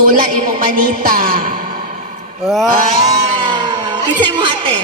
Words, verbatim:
Tula imong manita. Ah. Ay, sa mo ate.